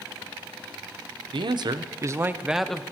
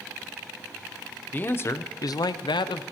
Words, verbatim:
The answer is like that of